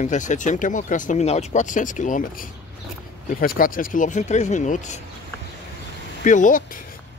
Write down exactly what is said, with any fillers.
O trinta e sete M tem um alcance nominal de quatrocentos quilômetros. Ele faz quatrocentos quilômetros em três minutos. Piloto